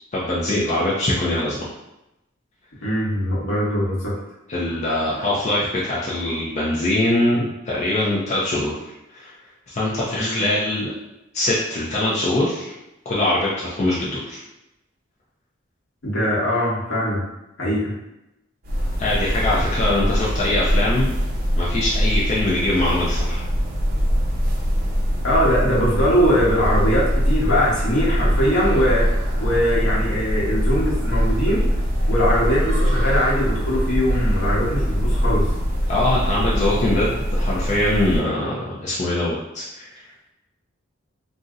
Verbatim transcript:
طب بنزين، العربية بتشتكي ليها لازمة. امم برضه بالظبط. الهاف لايف بتاعت البنزين تقريبا تلات شهور، فانت في امم خلال ست لتمن شهور كل عربية بتاعتهم مش بتدور. ده اه فعلا حقيقة. آه، دي حاجة على فكرة، لو انت شفت أي أفلام مفيش أي فيلم بيجيب المعلومة دي صح. اه لا ده بيفضلوا بالعربيات كتير بقى سنين حرفيا و... ويعني آه، الزومبيز موجودين والعربيات لسه شغالة عادي وبيدخلوا فيهم العربيات مش بتبوظ خالص. اه، انت عندك ذا ووكينج ديد حرفيا. آه، اسمه ايه دوت